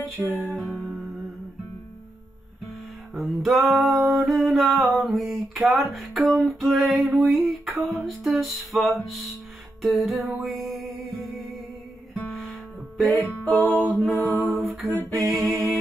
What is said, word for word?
And on and on we can't complain, we caused this fuss, didn't we? A big bold move could be